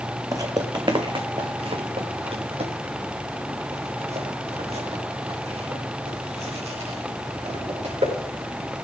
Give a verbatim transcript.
(no speech)